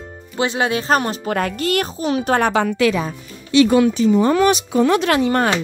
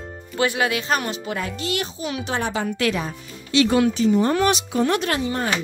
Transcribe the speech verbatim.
Pues lo dejamos por aquí junto a la pantera y continuamos con otro animal.